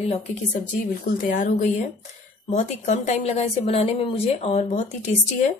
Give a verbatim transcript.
लौकी की सब्जी बिल्कुल तैयार हो गई है। बहुत ही कम टाइम लगा इसे बनाने में मुझे और बहुत ही टेस्टी है।